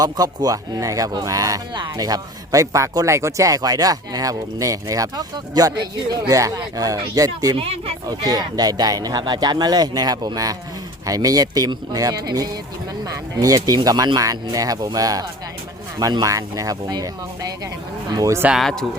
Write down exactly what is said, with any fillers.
พร้อมครอบครัวนะครับผมอ่านะครับไปฝากกดไลค์กดแชร์ข่อยเด้อนะครับผมนี่นะครับยอดเด้อเอ่อยอดติมโอเคได้ๆนะครับอาจารย์มาเลยนะครับผมมาให้ไม่ยายติมนะครับมีมียายติมกับมันมันนะครับผมอ่ามันมันนะครับผมเนี่ยโมซาถู